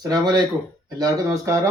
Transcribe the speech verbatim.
അസ്സലാമു അലൈക്കും. എല്ലാവർക്കും നമസ്കാരം.